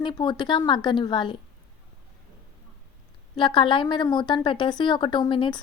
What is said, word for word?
ని పూర్తిగా మగ్గనివ్వాలి. ఇలా కళాయి మీద మూతను పెట్టేసి ఒక టూ మినిట్స్